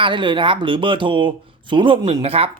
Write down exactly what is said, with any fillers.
ได้เลยนะครับหรือเบอร์โทรศูนย์หกหนึ่งนะครับ